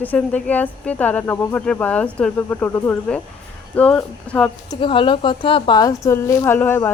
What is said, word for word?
Station থেকে আসবে তারা নবাবহাটের বাস ধরবে বা টোটো ধরবে। তো সব থেকে ভালো কথা বাস ধরলেই ভালো হয়।